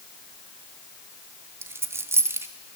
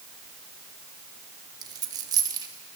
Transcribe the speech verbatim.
(no speech)